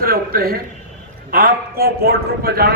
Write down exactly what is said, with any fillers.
उठते हैं, आपको बॉर्डर पर जाना